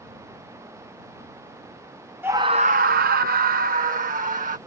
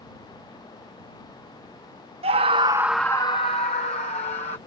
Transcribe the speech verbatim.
(no speech)